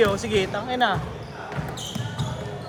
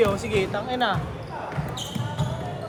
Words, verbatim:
Sige, tangin na.